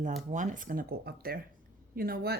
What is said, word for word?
Love one, it's gonna go up there. You know what?